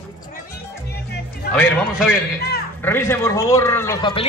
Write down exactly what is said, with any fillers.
A ver, vamos a ver. Revisen por favor los papelitos.